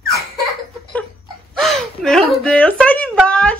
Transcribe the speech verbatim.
Meu Deus, sai de baixo.